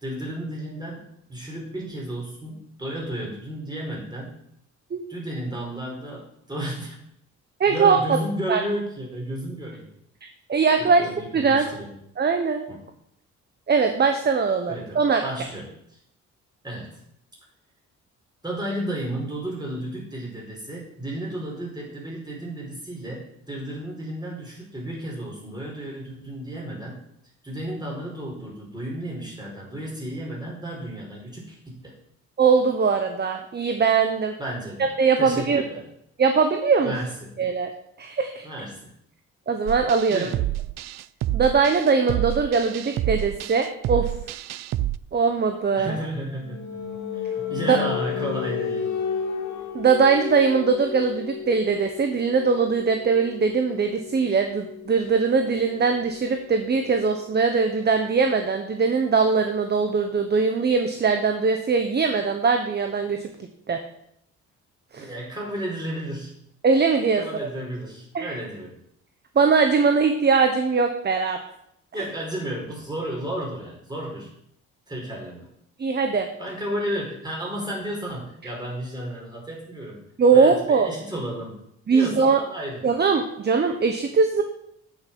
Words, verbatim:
Dırdırın dilinden düşürüp bir kez olsun doya doya düdün diyemeden düdenin damlarda do Pek ya olmadı gözüm ben. görmüyor ki. E, gözüm görmüyor. E, Dur yaklaştık bakayım biraz. göstereyim. Aynen. Evet, baştan alalım. Evet Son evet hakkı. başlıyorum. Evet. Dadaylı dayımın dodurgalı düdük deli dedesi diline doladığı debdebeli dedim dedisiyle dırdırını dilinden düşürüp de bir kez olsun doya doya düdün diyemeden düdenin dalları doldurduğu doyumlu yemişlerden doyasıya yemeden dar dünyadan göçüp gitti. Oldu bu arada. İyi, beğendim. Bence de. Sen de yapabiliyor, Teşekkür ederim. yapabiliyor musun Mersi. şeyler? Mersi. O zaman alıyorum. Dadaylı dayımın dodurgalı düdük dedesi. Of. Olmadı. Ya kolay değil. Dadaylı dayımın dodurgalı düdük deli dedesi diline doladığı debdebeli dedim dedisiyle dı- dırdırını dilinden düşürüp de bir kez olsun doya doya düden diyemeden düdenin dallarını doldurduğu doyumlu yemişlerden doyasıya yiyemeden dar dünyadan göçüp gitti. Ya, kabul edilebilir. Öyle mi diyorsun? Kabul edilebilir. Öyle diyorum. Bana acımana ihtiyacım yok Berat. Yok acımıyor. Bu zor, zordur yani. Zor bir tekerleme. İyi hadi. Ben kabul ederim. Ha, ama sen diyorsan ya ben vicdanlarını hata etmiyorum. Yok. Evet, eşit olalım. Vicdan. Canım, canım eşitiz.